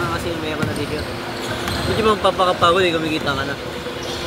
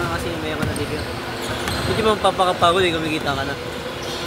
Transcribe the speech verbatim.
Kasi may ako na dito. Hindi mo magpapakapagod eh, kumikita ka na.